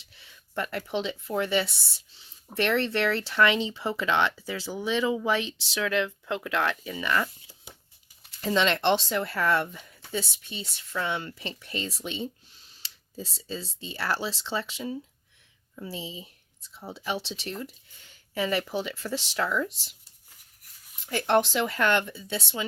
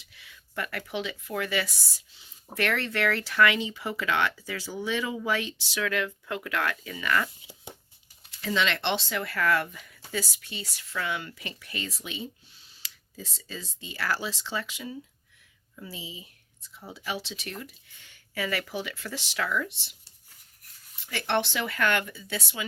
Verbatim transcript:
but I pulled it for this very, very tiny polka dot. There's a little white sort of polka dot in that. And then I also have this piece from Pink Paisley. This is the Atlas collection from the, it's called Altitude, and I pulled it for the stars. I also have this one